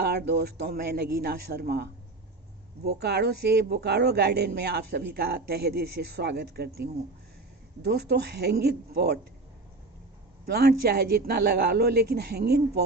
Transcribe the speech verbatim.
नमस्कार दोस्तों, मैं नगीना शर्मा बोकारो से बोकारो गार्डन में आप सभी का तहे दिल से स्वागत करती हूँ। दोस्तों, हैंगिंग पॉट प्लांट चाहे जितना लगा लो, लेकिन हैंगिंग पॉट